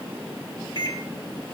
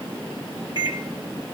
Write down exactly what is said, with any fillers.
(no speech)